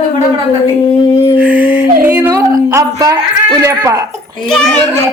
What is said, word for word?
ನೀನು ಅಪ್ಪ ಹುಲಿಯಪ್ಪ